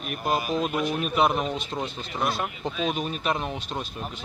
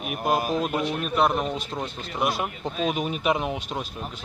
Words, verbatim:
И по поводу унитарного устройства страшно? По поводу унитарного устройства